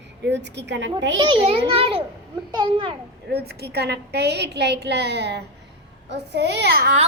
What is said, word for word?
రూట్స్కి connect అయ్యి రూట్స్కి connect అయ్యి ఇట్లా ఇట్లా వస్తే